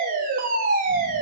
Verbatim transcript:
(no speech)